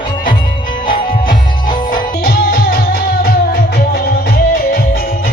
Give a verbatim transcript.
(no speech)